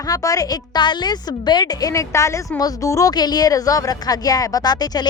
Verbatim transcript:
यहाँ पर इकतालीस बेड इन इकतालीस मजदूरों के लिए रिजर्व रखा गया है। बताते चले